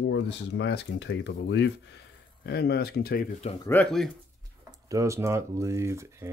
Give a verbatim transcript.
Or this is masking tape, I believe. And masking tape, if done correctly, does not leave any